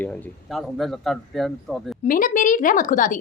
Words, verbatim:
ਹਾਂਜੀ ਚੱਲ ਹੁੰਦੇ ਲੱਤਾਂ ਟੁੱਟਿਆਂ ਤੋਂ ਮਿਹਨਤ ਮੇਰੀ ਰਹਿਮਤ ਖੁਦਾ ਦੀ।